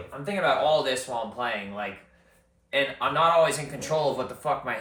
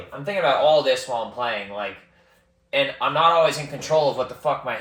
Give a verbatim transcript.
I'm thinking about all this while I'm playing, like, and I'm not always in control of what the fuck my